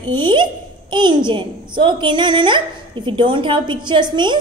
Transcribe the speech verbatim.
is engine. So okay na, na, na? If you don't have pictures means